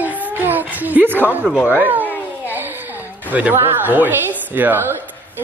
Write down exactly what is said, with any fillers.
He's comfortable, right? Yeah, yeah, he's fine. Wait, they're wow, both boys. His yeah.